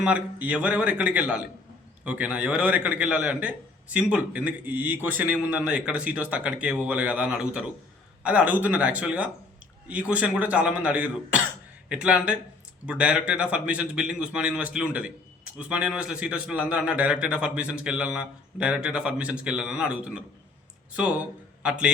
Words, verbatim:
Mark ఎవరెవరు ఎక్కడికి వెళ్ళాలి, ఓకేనా? ఎవరెవరు ఎక్కడికి వెళ్ళాలి అంటే సింపుల్. ఎందుకు ఈ క్వశ్చన్ ఏముందన్న ఎక్కడ సీట్ వస్తే అక్కడికే పోవాలి కదా అని అడుగుతారు. అది అడుగుతున్నారు యాక్చువల్గా. ఈ క్వశ్చన్ కూడా చాలామంది అడిగారు. ఎట్లా అంటే ఇప్పుడు directorate of admissions building Osmania యూనివర్సిటీలో ఉంటుంది. ఉస్మానియా యూనివర్సిటీలో సీట్ వచ్చిన వాళ్ళందరూ అన్న డైరెక్టరేట్ ఆఫ్ అడ్మిషన్స్కి వెళ్ళాలన్నా డైరెక్టరేట్ ఆఫ్ అడ్మిషన్స్కి వెళ్ళాలన్నా అడుగుతున్నారు. సో అట్లా